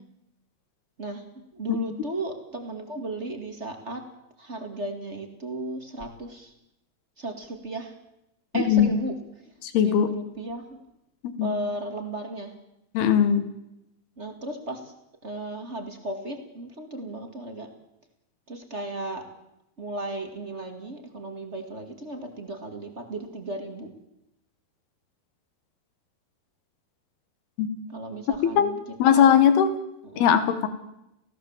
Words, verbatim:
Nah, dulu tuh temenku beli di saat harganya itu seratus seratus rupiah. Eh, seribu. Seribu Seribu. rupiah Mm-mm. per lembarnya. Mm-mm. Nah, terus pas uh, habis COVID, kan turun banget tuh harga. Terus kayak mulai ini lagi, ekonomi baik lagi tuh nyampe tiga kali lipat, jadi tiga ribu. Kalau misalkan kita, masalahnya tuh yang aku tak